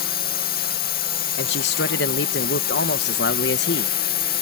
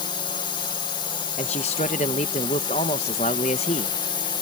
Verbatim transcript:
And she strutted and leaped and whooped almost as loudly as he.